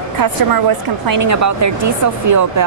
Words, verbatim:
Customer was complaining about their diesel fuel bill.